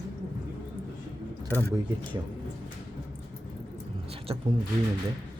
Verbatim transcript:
잘 안 보이겠죠? 살짝 보면 보이는데